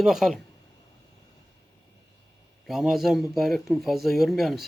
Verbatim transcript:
Bakalım. Ramazan mübarek gün, fazla yormayalım.